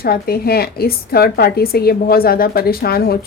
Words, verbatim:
चाहते हैं। इस थर्ड पार्टी से ये बहुत ज़्यादा परेशान हो